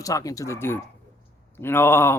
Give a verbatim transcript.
talking to the dude. You know, um,